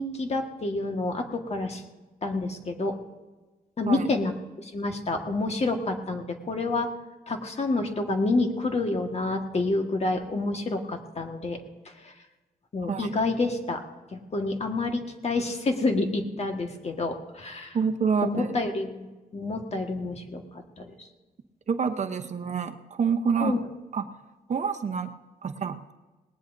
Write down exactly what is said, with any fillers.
人気だっていうのを後から知ったんですけど、あはい。見て納得しました。面白かったので、これはたくさんの人が見に来るよなっていうぐらい面白かったので、もうはい。意外でした。逆にあまり期待せずに行ったんですけど、本当だ。思っえ、たより、思ったより面白かったです。よかったですね。コンフラ、そうな、あ、ボーナスなん、あ、じゃあ